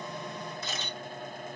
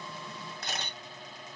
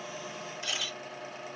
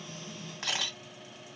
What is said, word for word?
(no speech)